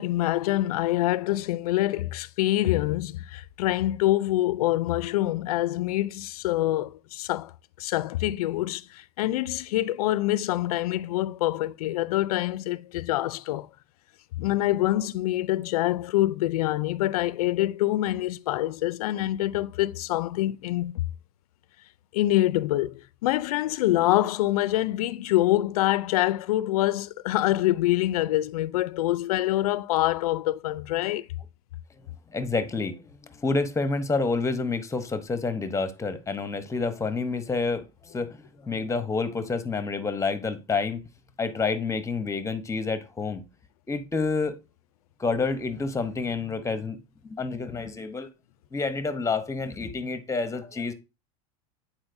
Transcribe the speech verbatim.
Imagine I had the similar experience trying tofu or mushroom as meats uh, sub- substitutes, and it's hit or miss. Sometimes it worked perfectly, other times it disaster. And I once made a jackfruit biryani, but I added too many spices and ended up with something in inedible. My friends laughed so much and we joked that jackfruit was rebelling against me, but those failures are part of the fun, right? Exactly. Food experiments are always a mix of success and disaster, and honestly, the funny mishaps make the whole process memorable. Like the time I tried making vegan cheese at home, it uh, curdled into something unrecogn- unrecognizable. We ended up laughing and eating it as a cheese